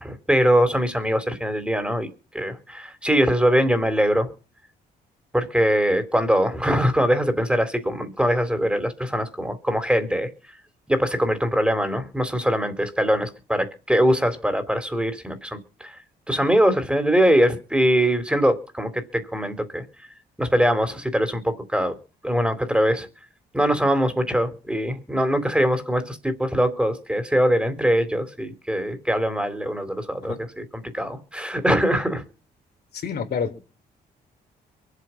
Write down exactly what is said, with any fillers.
pero son mis amigos al final del día, ¿no? Y que si ellos les va bien, yo me alegro, porque cuando, cuando dejas de pensar así, como, cuando dejas de ver a las personas como, como gente, ya pues te convierte en un problema, ¿no? No son solamente escalones que, para, que usas para, para subir, sino que son tus amigos al final del día y, y siendo como que te comento que nos peleamos así tal vez un poco cada alguna que otra vez. No nos amamos mucho y no, nunca seríamos como estos tipos locos que se odian entre ellos y que, que hablan mal de unos de los otros y así, complicado. Sí, no, claro.